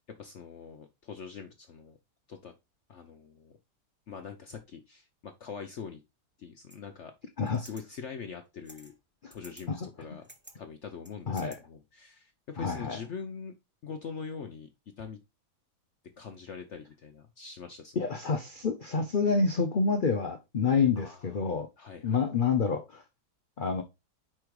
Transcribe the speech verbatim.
やっぱその登場人物のとたあのまあなんかさっき、まあ、かわいそうにっていうそのなんかすごい辛い目に遭ってる登場人物とかが多分いたと思うんですけれども、はい、やっぱりその自分ごとのように痛みって感じられたりみたいなしました。いや、さすさすがにそこまではないんですけど、はいはい、ななんだろう、あの